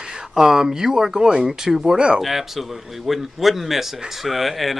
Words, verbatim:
um, you are going to Bordeaux. Absolutely, wouldn't wouldn't miss it, uh, and